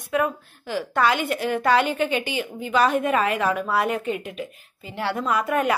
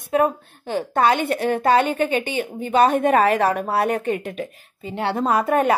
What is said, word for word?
പരസ്പരം താലി താലിയൊക്കെ കെട്ടി വിവാഹിതരായതാണ്, മാലയൊക്കെ ഇട്ടിട്ട്. പിന്നെ അത് മാത്രമല്ല,